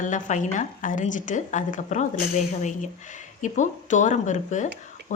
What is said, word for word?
நல்லா ஃபைனாக அரிஞ்சிட்டு அதுக்கப்புறம் அதில் வேக வைங்க. இப்போது துவரம்பருப்பு